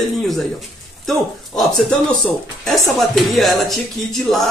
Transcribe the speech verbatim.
Aí, ó. Então, ó, pra você ter uma noção, essa bateria ela tinha que ir de lado.